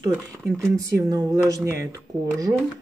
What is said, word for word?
что интенсивно увлажняет кожу.